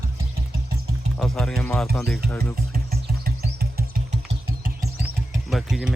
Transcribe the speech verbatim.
ਆ ਸਾਰੀਆਂ ਇਮਾਰਤਾਂ ਦੇਖ ਸਕਦੇ ਹੋ ਤੁਸੀਂ। ਬਾਕੀ ਜਿਵੇਂ